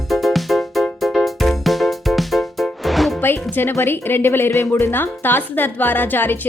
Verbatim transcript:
ముప్పై జనవరి రెండు వేల ఇరవై మూడున తహసీల్దార్ ద్వారా జారీ